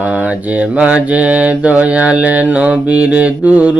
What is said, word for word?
মাঝে মাঝে দয়াল নবীর দুরূদ